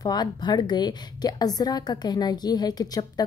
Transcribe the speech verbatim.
अफवाह बढ़ गए कि अज़रा का कहना ये है कि जब तक